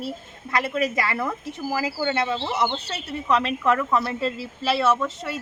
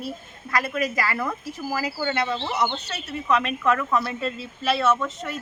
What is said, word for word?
ভালো করে জানো, কিছু মনে করো না বাবু। অবশ্যই তুমি কমেন্ট করো, কমেন্টের রিপ্লাই অবশ্যই